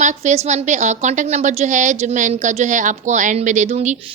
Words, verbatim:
Park phase one पे contact number जो है जो मैं इनका जो है आपको एंड में दे दूँगी।